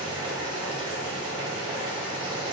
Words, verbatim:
(no speech)